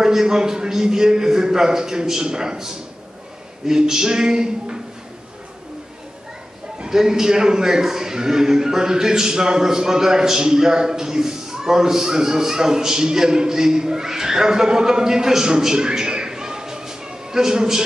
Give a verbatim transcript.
niewątpliwie wypadkiem przy pracy. Czy ten kierunek polityczno-gospodarczy, jaki w Polsce został przyjęty, prawdopodobnie też był przewidziany. Też był